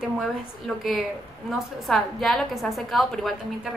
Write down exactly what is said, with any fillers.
te mueves lo que no, o sea, ya lo que se ha secado, pero igual también te